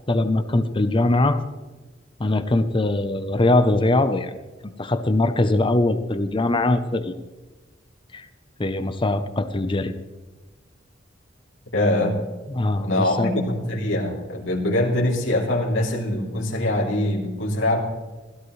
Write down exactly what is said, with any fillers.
حتى لما كنت بالجامعة أنا كنت آه، رياضي رياضي يعني كنت أخذت المركز الأول في الجامعة في ال- في مسابقة الجري. يا آه انا بس عمري ما كنت سريع. ب- بجد نفسي افهم الناس اللي بتكون سريعه دي بتكون سريعه